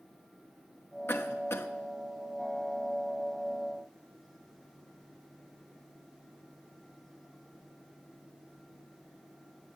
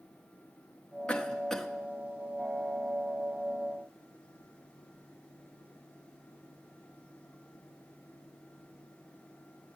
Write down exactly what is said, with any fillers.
(no speech)